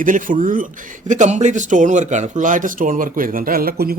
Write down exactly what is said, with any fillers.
ഇതിൽ ഫുൾ ഇത് complete stone വർക്കാണ്, ഫുള്ളായിട്ട് സ്റ്റോൺ വർക്ക് വരുന്നുണ്ട്. നല്ല കുഞ്ഞു